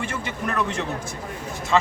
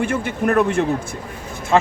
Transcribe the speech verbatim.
অভিযোগ যে খুনের অভিযোগ উঠছে